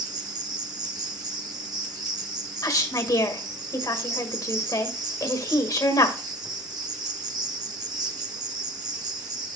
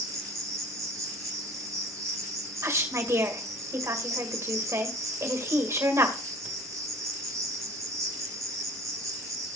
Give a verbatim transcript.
"Hush, my dear," he thought he heard the Jew say. "It is he, sure enough."